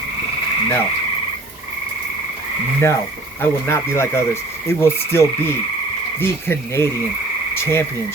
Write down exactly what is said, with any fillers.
No. No. I will not be like others. It will still be the Canadian Championship.